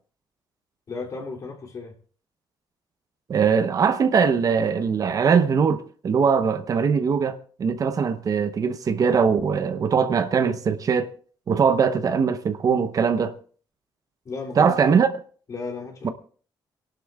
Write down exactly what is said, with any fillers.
ده تأمل وتنفس ايه؟ آه، عارف انت ال- العلاج الهنود اللي هو تمارين اليوجا، ان انت مثلا ت- تجيب السجاده و- وتقعد مع- تعمل استرتشات وتقعد بقى تتامل في الكون والكلام ده. لا ما تعرف خالص. تعملها؟ لا لا، محدش قال.